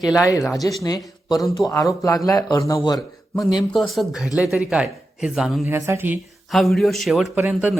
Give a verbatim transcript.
केलाय राजेशने, परंतु आरोप लागलाय अर्णववर. मग नेमकं असं घडलंय तरी काय हे जाणून घेण्यासाठी हा व्हिडिओ शेवटपर्यंत